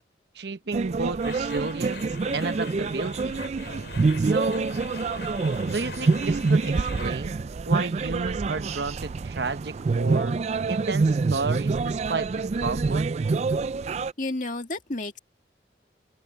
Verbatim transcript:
shaping both resilience and adaptability. So, do you think this could explain why humans are drawn to tragic or intense stories despite discomfort? You know, that makes